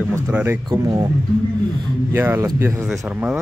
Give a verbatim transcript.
mostraré cómo ya las piezas desarmadas.